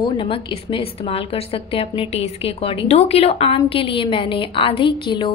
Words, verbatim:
वो नमक इसमें इस्तेमाल कर सकते हैं अपने टेस्ट के अकॉर्डिंग। दो किलो आम के लिए मैंने आधी किलो